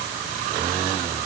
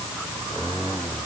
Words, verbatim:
Ah.